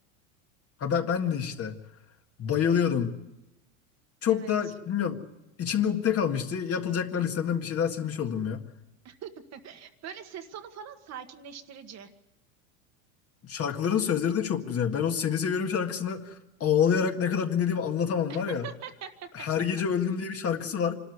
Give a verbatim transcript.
Ha ben, ben de işte bayılıyorum. Çok da Evet. bilmiyorum. İçimde ukde kalmıştı. Yapılacaklar listemden bir şey daha silmiş oldum ya. Böyle ses tonu falan sakinleştirici. Şarkıların sözleri de çok güzel. Ben o Seni Seviyorum şarkısını ağlayarak ne kadar dinlediğimi anlatamam var ya. Her gece öldüm diye bir şarkısı var.